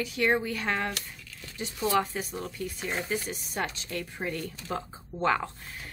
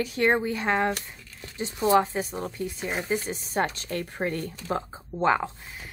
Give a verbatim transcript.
Here we have, just pull off this little piece here. This is such a pretty book. Wow.